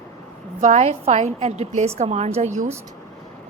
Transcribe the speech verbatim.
Why find and replace commands are used?